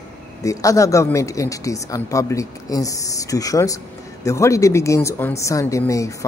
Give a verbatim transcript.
the other government entities and public institutions. The holiday begins on Sunday, May first.